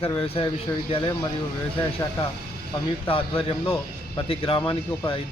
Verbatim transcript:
వ్యవసాయ విశ్వవిద్యాలయం మరియు వ్యవసాయ శాఖ సంయుక్త ఆధ్వర్యంలో ప్రతి గ్రామానికి ఒక